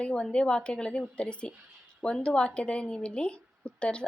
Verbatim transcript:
ಒಂದೇ ವಾಕ್ಯಗಳಲ್ಲಿ ಉತ್ತರಿಸಿ. ಒಂದು ವಾಕ್ಯದಲ್ಲಿ ನೀವಿಲ್ಲಿ ಉತ್ತರ